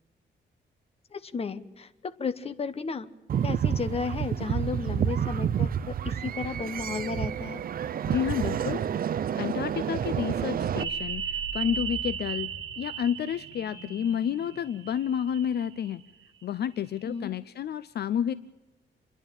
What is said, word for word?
सच में। तो पृथ्वी पर भी ना क्या ऐसी जगह है जहाँ लोग लंबे समय तक इसी तरह बंद माहौल में रहते हैं? जी हाँ, बिल्कुल। अंटार्कटिका के रिसर्च स्टेशन, पनडुब्बी के दल या अंतरिक्ष यात्री महीनों तक बंद माहौल में रहते हैं। वहाँ डिजिटल हम्म। कनेक्शन और सामूहिक